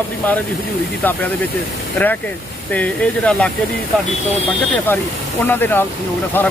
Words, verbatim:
ਦੀ ਮਹਾਰਾਜ ਦੀ ਹਜ਼ੂਰੀ ਦੀ ਤਾਬਿਆਂ ਦੇ ਵਿੱਚ ਰਹਿ ਕੇ ਤੇ ਇਹ ਜਿਹੜਾ ਇਲਾਕੇ ਦੀ ਸਾਡੀ ਸੰਗਤ ਹੈ ਸਾਰੀ ਉਹਨਾਂ ਦੇ ਨਾਲ ਸਹਿਯੋਗ ਨਾਲ ਸਾਰਾ